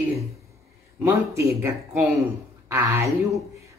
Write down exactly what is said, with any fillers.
manteiga com alho,